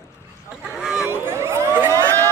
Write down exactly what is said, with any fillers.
Okay.